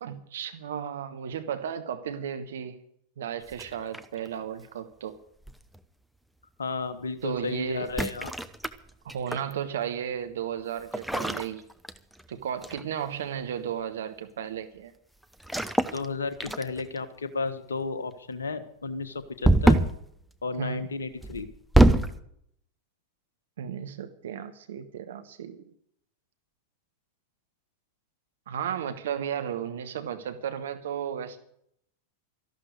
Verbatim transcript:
अच्छा, मुझे पता है कपिल देव जी लाए थे शायद पहला वर्ल्ड कप तो। हाँ बिल्कुल तो सही जा ये रहे हैं आप। होना तो चाहिए दो हज़ार के पहले ही। तो कौन कितने ऑप्शन हैं जो दो हज़ार के पहले के हैं? दो हज़ार के पहले के आपके पास दो ऑप्शन है, उन्नीस सौ पचहत्तर और हम्म नाइनटीन एटी थ्री। उन्नीस सौ तिरासी तिरासी। हाँ मतलब यार उन्नीस सौ पचहत्तर में तो वेस्ट